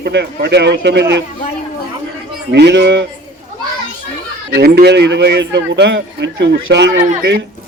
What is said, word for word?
ఇప్పుడే పడే అవసరమే లేదు. మీరు రెండు వేల ఇరవై ఐదులో కూడా మంచి ఉత్సాహంగా ఉండి